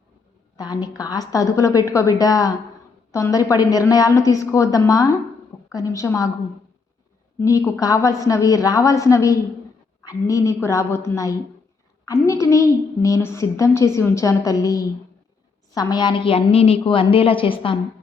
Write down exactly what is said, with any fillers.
దాన్ని కాస్త అదుపులో పెట్టుకో బిడ్డ. తొందరపడి నిర్ణయాలను తీసుకోవద్దమ్మా. ఒక్క నిమిషం ఆగు. నీకు కావాల్సినవి రావాల్సినవి అన్నీ నీకు రాబోతున్నాయి. అన్నిటినీ నేను సిద్ధం చేసి ఉంచాను తల్లి. సమయానికి అన్నీ నీకు అందేలా చేస్తాను.